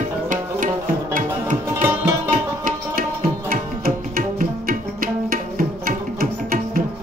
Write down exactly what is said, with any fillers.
(no speech)